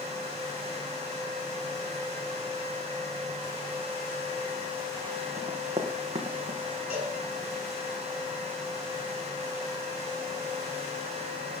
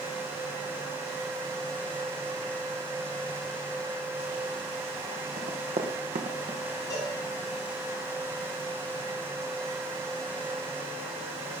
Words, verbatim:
(no speech)